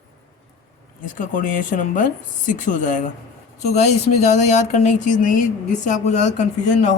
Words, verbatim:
इसका coordination number six हो जाएगा। सो गाइस इसमें ज़्यादा याद करने की चीज़ नहीं है जिससे आपको ज़्यादा कन्फ्यूजन ना हो।